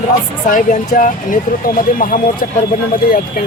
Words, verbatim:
साहेब यांच्या नेतृत्वामध्ये महामोर्चा परभणीमध्ये या ठिकाणी